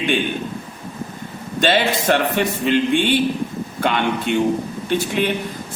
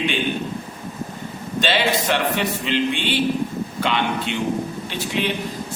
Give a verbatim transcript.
that surface will be concave. It is clear.